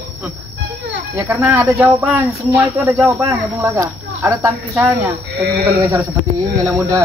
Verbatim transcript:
Ya karena ada jawaban, semua itu ada jawabannya Bung Laga. Ada tangkisannya. Tapi bukan dengan cara seperti ini, anak muda.